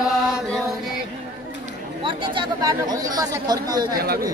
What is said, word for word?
पर्ति चाहिँ बाटो